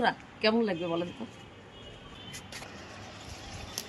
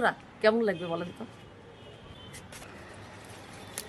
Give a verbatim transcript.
কেমন লাগবে বলেন তো?